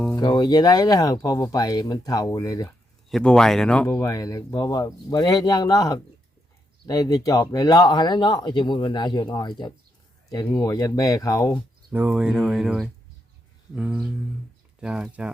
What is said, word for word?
ก็จะได้แล้วพอบ่ไปมันเฒ่าเลยเด้อเฮ็ดบ่ไหวแล้วเนาะบ่ไหวเลยบ่ว่าบ่ได้เฮ็ดหยังเนาะได้แต่จอบได้เลาะหั่นเนาะสมมุติว่านาชวนอ้อยจะจะงัวยันแบ่เขาโดยๆๆอืมจ้า